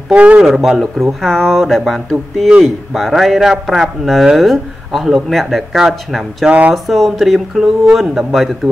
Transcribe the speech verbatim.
pol rồi bỏ lục rú hao để bàn tu ti bà ray ra prap nở ở lục nè để cao nằm cho xôm trim luôn đầm bầy từ